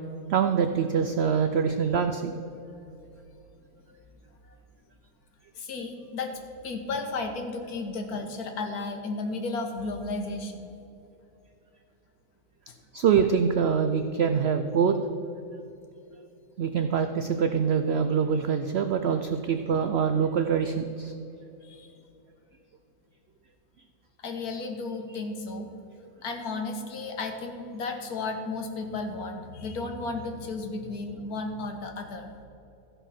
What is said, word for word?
town that teaches uh, traditional dancing. See, that's people fighting to keep their culture alive in the middle of globalization. So you think uh, we can have both? We can participate in the uh, global culture, but also keep uh, our local traditions. I really do think so. And honestly, I think that's what most people want. They don't want to choose between one or the other.